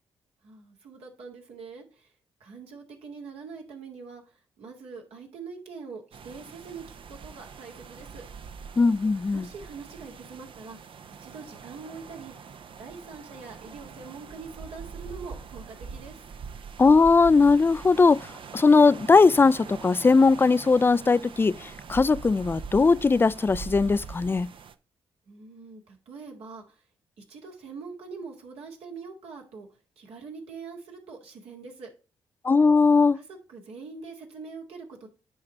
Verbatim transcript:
ああ、そうだったんですね。感情的にならないためには、まず相手の意見を否定せずに聞くことが大切です。うんうんうん。もし話が行き詰まったら、一度時間を置いたり、第三者や医療専門家に相談するのも効果的です。ああ、なるほど。その第三者とか専門家に相談したいとき、家族にはどう切り出したら自然ですかね？うーん、例えば、一度専門家にも相談してみようかと気軽に提案すると自然です。ああ、家族全員で説明を受けること